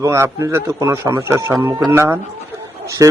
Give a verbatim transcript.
এবং আপনি যাতে কোনো সমস্যার সম্মুখীন না হন